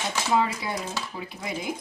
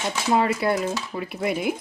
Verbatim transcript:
పచ్చిమామిడికాయలు ఉడికిపోయినాయి.